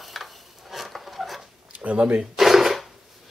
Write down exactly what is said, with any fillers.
Ja, mami.